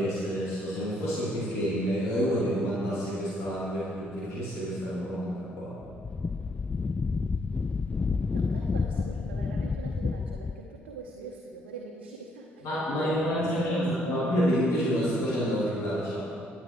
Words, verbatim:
essere adesso, se non fosse un keyframe e uno mi comandasse questa virtù, che facesse questa comanda qua. Ma ma in una canzone ma prima di invece lo sto facendo la